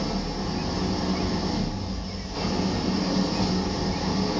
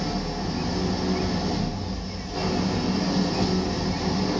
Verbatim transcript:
(no speech)